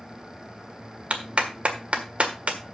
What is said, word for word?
(no speech)